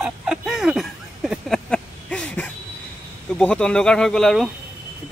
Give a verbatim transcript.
তো বহুত অন্ধকাৰ হৈ গ'ল আৰু